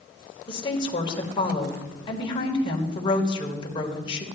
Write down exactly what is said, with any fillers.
The state's horse had followed, and behind him the roadster with the broken shoe.